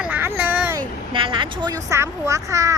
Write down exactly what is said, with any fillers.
ร้านเลยหน้าร้านโชว์อยู่สามหัวค่ะ